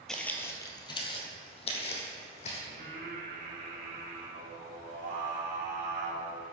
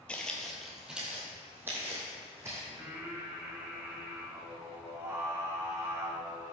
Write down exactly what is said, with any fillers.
(no speech)